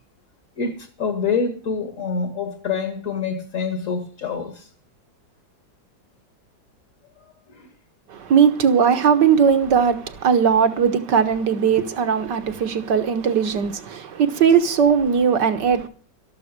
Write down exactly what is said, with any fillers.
It's a way to uh, of trying to make sense of chaos. Me too. I have been doing that a lot with the current debates around artificial intelligence. It feels so new and yet